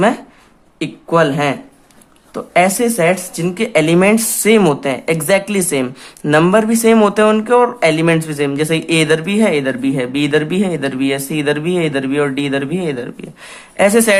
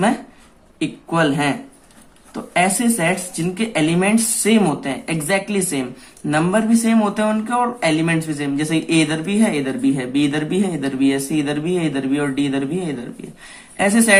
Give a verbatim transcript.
में इक्वल हैं। तो ऐसे सेट्स जिनके एलिमेंट्स सेम होते हैं, एग्जैक्टली सेम, नंबर भी सेम होते हैं उनके और एलिमेंट्स भी सेम, जैसे ए इधर भी है, इधर भी है, बी इधर भी है, इधर भी है, सी इधर भी है, इधर भी है, और डी इधर भी है, इधर भी है, ऐसे सेट